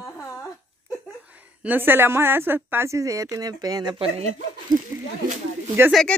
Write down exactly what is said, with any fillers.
Ajá. No se le vamos a dar su espacio si ella tiene pena por ahí. Yo sé que